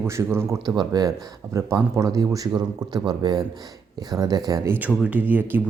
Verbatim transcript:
বশীকরণ করতে পারবেন, আপনি পান পড়া দিয়ে বশীকরণ করতে পারবেন। এখানে দেখেন এই ছবিটি দিয়ে কি